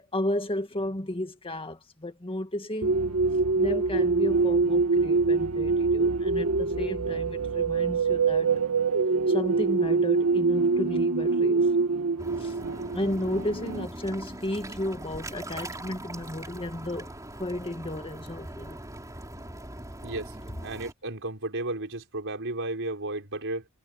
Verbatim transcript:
ourselves from these gaps, but noticing them can be a form of grief and gratitude. And at the same time, it reminds you that something mattered enough to leave a trace. And noticing absence teach you about attachment to memory and the quiet endurance of love. Yes, and it's uncomfortable, which is probably why we avoid, but it